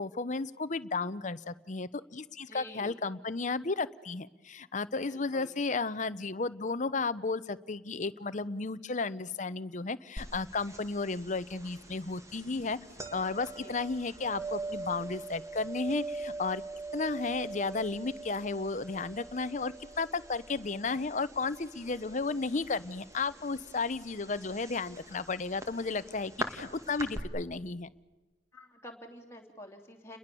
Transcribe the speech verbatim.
Performance को भी down कर सकती हैं। तो इस चीज़ का ख्याल जी। कंपनियाँ भी रखती हैं। अ, तो इस वज़ह गुड। से अ, हाँ जी, वो दोनों का आप बोल सकते हैं कि एक मतलब म्यूचुअल अंडरस्टैंडिंग जो है अ, कंपनी और एम्प्लॉयी के बीच में होती ही है। और बस इतना ही है कि आपको अपनी बाउंड्री सेट करने हैं और कितना है, ज़्यादा लिमिट क्या है वो ध्यान रखना है और कितना तक करके देना है और कौन-सी चीज़ें जो है वो नहीं करनी है। आपको उस सारी चीज़ों का जो है ध्यान रखना पड़ेगा। तो मुझे लगता है कि उतना भी डिफ़िकल्ट नहीं है। कंपनीज़ में ऐसी पॉलिसीज़ हैं